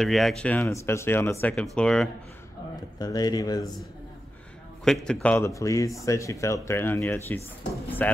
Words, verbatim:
The reaction, especially on the second floor, the lady was quick to call the police, said she felt threatened, yet she's sad.